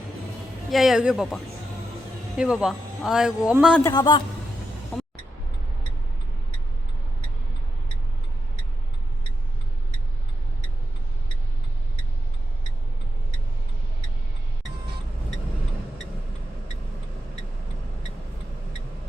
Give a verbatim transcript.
야야 여기 봐봐. 여기 봐봐. 아이고 엄마한테 가봐. 엄마.